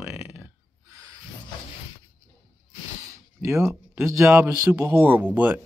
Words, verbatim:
Man. Yep, this job is super horrible, but